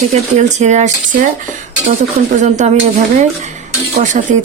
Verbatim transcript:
থেকে তেল ছেড়ে আসছে ততক্ষণ পর্যন্ত আমি এভাবে কষাতেই